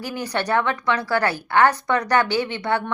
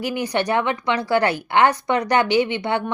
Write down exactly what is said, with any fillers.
ની સજાવટ પણ કરાઈ। આ સ્પર્ધા બે વિભાગમાં